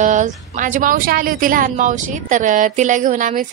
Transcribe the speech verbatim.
माझी मावशी आली होती, लहान मावशी, तर तिला घेऊन आम्ही